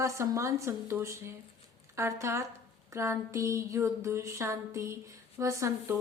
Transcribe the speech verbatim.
का समान संतोष है, अर्थात क्रांति, युद्ध, शांति व संतोष